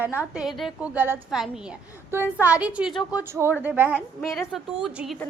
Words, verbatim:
है ना, तेरे को गलत फहमी है। तो इन सारी चीज़ों को छोड़ दे बहन, मेरे से तू जीत